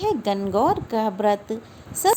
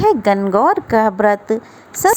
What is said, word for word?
है गणगौर का व्रत।